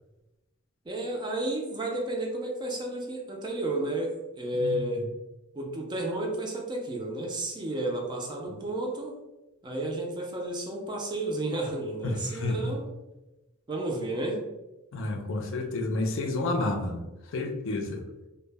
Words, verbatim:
É, aí vai depender como é que vai ser a noite anterior, né? É, o, o termômetro vai ser a tequila, né? Se ela passar do ponto, aí a gente vai fazer só um passeiozinho ali, né? Se não, vamos ver, né? Ah, com certeza, mas vocês vão amar, mano. Certeza.